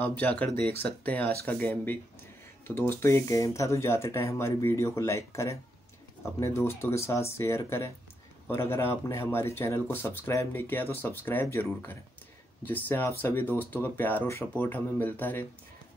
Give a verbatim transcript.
आप जाकर देख सकते हैं आज का गेम भी। तो दोस्तों ये गेम था, तो जाते टाइम हमारी वीडियो को लाइक करें, अपने दोस्तों के साथ शेयर करें, और अगर आपने हमारे चैनल को सब्सक्राइब नहीं किया तो सब्सक्राइब ज़रूर करें, जिससे आप सभी दोस्तों का प्यार और सपोर्ट हमें मिलता रहे।